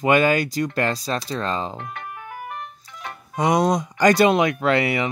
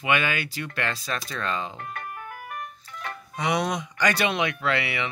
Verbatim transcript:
what I do best after all. Oh, I don't like writing on